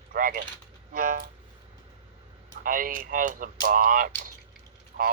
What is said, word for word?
Dragon. Yeah. I has a bot.